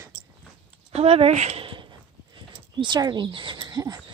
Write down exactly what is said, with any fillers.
However, I'm starving.